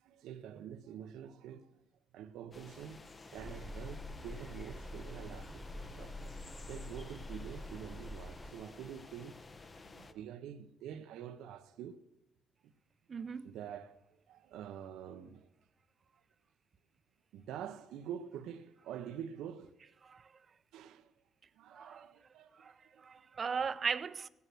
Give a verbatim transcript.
Self awareness, emotional strength, and compassion can help create a more stable and lasting future. Let's move to P J. Remembering what. So, what do you think regarding that? I want to ask you Mm-hmm. that um, does ego protect or limit growth? Uh, I would.